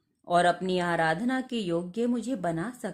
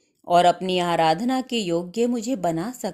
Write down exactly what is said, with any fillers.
और अपनी आराधना के योग्य मुझे बना सके।